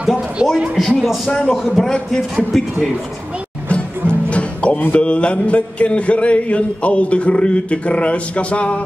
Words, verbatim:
dat ooit Jurassin nog gebruikt heeft, gepikt heeft. Kom de Lembeck in gereden, al de gruute kruiskassa.